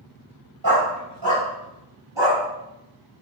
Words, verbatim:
(no speech)